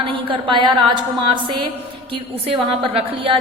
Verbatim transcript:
नहीं कर पाया राजकुमार से कि उसे वहां पर रख लिया